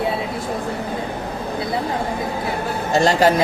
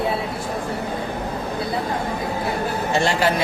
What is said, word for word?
എല്ലാം